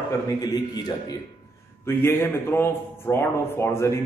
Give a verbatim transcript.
करने के लिए की जाती है। तो ये है मित्रों फ्रॉड और फॉर्जरी